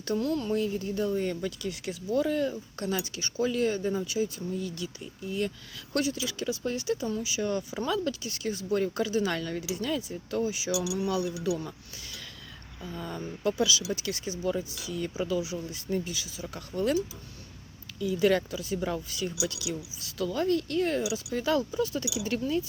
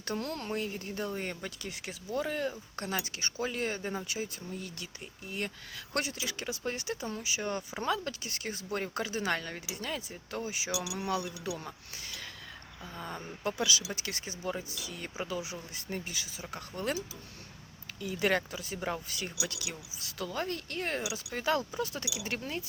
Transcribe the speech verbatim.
Тому ми відвідали батьківські збори в канадській школі, де навчаються мої діти. І хочу трішки розповісти, тому що формат батьківських зборів кардинально відрізняється від того, що ми мали вдома. По-перше, батьківські збори ці продовжувались не більше сорока хвилин. І директор зібрав всіх батьків в столовій і розповідав просто такі дрібниці